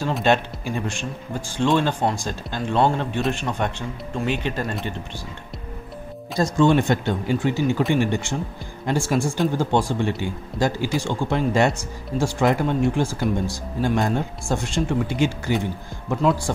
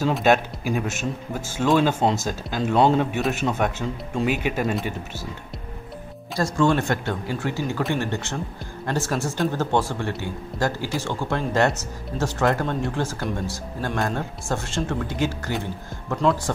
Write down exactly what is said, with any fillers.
of that inhibition with slow enough onset and long enough duration of action to make it an antidepressant. It has proven effective in treating nicotine addiction and is consistent with the possibility that it is occupying D A Ts in the striatum and nucleus accumbens in a manner sufficient to mitigate craving but not sufficient